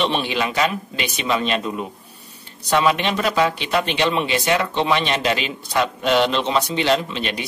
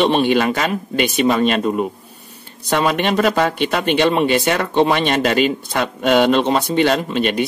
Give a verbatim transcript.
untuk menghilangkan desimalnya dulu. Sama dengan berapa? Kita tinggal menggeser komanya dari nol koma sembilan menjadi